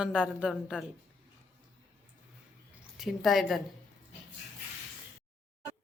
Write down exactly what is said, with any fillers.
ಒಂದು ಅರ್ಧ ಉಂಟಲ್ಲಿ ತಿಂತಾ ಇದ್ದಾನೆ.